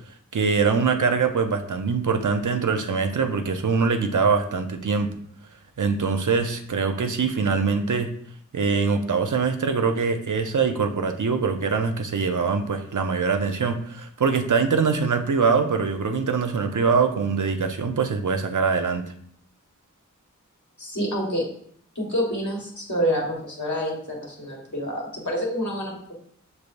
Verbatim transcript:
que era una carga pues bastante importante dentro del semestre porque eso a uno le quitaba bastante tiempo. Entonces creo que sí, finalmente eh, en octavo semestre creo que esa y corporativo creo que eran las que se llevaban pues la mayor atención. Porque está internacional privado, pero yo creo que internacional privado con dedicación pues se puede sacar adelante. Sí, aunque, ¿tú qué opinas sobre la profesora de internacional privado? ¿Te parece que es una buena